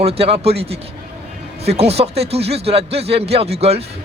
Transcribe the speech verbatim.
sur le terrain politique. C'est qu'on sortait tout juste de la deuxième guerre du Golfe.